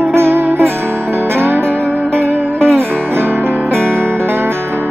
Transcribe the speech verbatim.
(no speech)